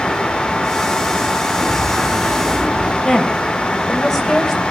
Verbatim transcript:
Now, in this case,